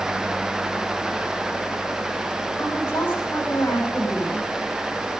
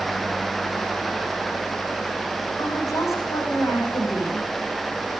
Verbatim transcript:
I'm just having a laugh with you.